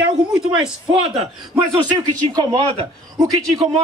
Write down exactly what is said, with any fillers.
É algo muito mais foda, mas eu sei o que te incomoda. O que te incomoda